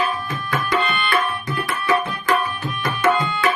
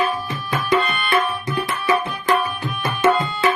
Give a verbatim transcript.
(no speech)